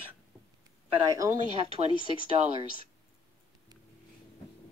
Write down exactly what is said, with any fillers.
But I only have twenty-six dollars.